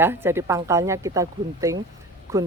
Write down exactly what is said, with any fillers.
Ya, jadi pangkalnya kita gunting.